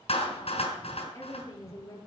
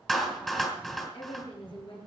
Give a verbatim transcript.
Everything is in one